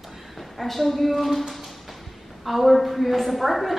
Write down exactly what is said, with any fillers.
I showed you our previous apartment.